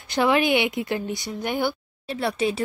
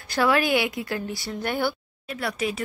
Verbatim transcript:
সবারই একই কন্ডিশন। যাই হোক, ব্লগটা